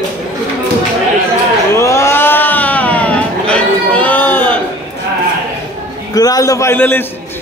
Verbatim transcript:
Wah, wow. Kural the finalist.